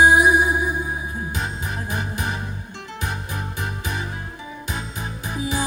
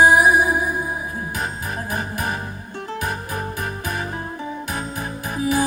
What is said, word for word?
(no speech)